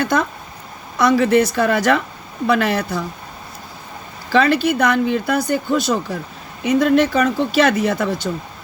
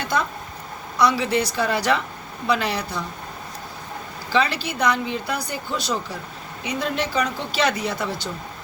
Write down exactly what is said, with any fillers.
था, अंग देश का राजा बनाया था। कर्ण की दानवीरता से खुश होकर इंद्र ने कर्ण को क्या दिया था बच्चों?